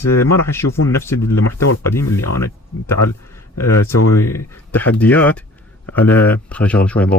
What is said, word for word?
ما راح تشوفون نفس المحتوى القديم اللي انا تعال اسوي تحديات على. خليني اشغل شوي ضوء.